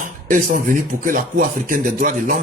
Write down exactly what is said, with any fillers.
Eux sont venus pour que la Cour africaine des droits de l'homme